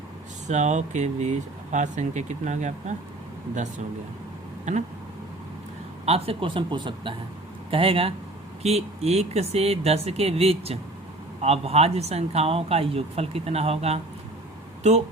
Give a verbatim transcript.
सौ के बीच अपाद संख्या कितना हो गया आपका, दस हो गया, है ना। आपसे क्वेश्चन पूछ सकता है, कहेगा कि एक से दस के बीच अभाज्य संख्याओं का योगफल कितना होगा। तो